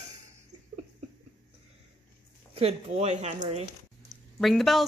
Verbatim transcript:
Good boy, Henry. Ring the bells.